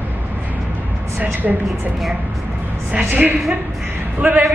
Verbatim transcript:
Such good beats in here. Such good. Literally